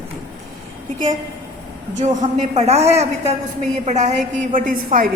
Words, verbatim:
ठीक है, जो हमने पढ़ा है अभी तक उसमें ये पढ़ा है कि व्हाट इज फाइव